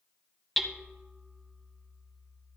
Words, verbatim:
(no speech)